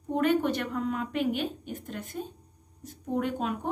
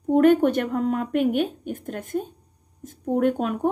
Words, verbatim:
पूरे को जब हम मापेंगे इस तरह से, इस पूरे कोण को